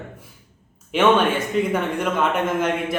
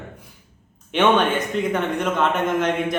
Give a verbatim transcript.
ఏమో మరి ఎస్పీకి తన విధులకు ఆటంకం కలిగించే